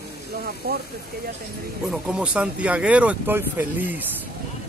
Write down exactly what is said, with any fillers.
los aportes que ella tendría. Bueno, como santiaguero estoy feliz.